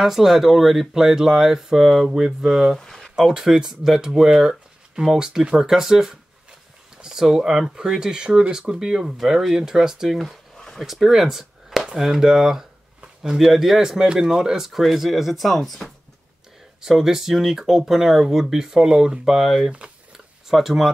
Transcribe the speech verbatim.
Castle had already played live uh, with uh, outfits that were mostly percussive, so I'm pretty sure this could be a very interesting experience. And, uh, and the idea is maybe not as crazy as it sounds. So this unique opener would be followed by Fatoumata